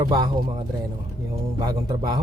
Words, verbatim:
Trabaho mga dre, no? Yung bagong trabaho.